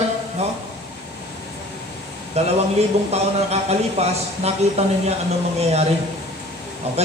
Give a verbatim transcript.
no? Dalawang libong taon na nakakalipas, nakita niya ano mangyayari.